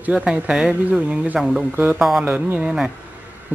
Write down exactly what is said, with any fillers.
chưa thay thế, ví dụ những cái dòng động cơ to lớn như thế này